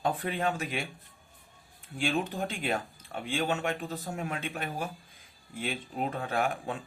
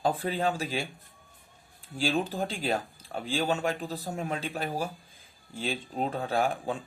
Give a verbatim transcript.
अब फिर यहाँ पे देखिए ये रूट तो हट ही गया, अब ये वन बाई टू तो सब में मल्टीप्लाई होगा, ये रूट हटा वन